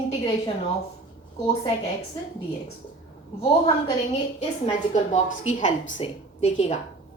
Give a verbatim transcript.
Integration of cosec x D x, वो हम करेंगे इस मैजिकल बॉक्स की हेल्प से। देखिएगा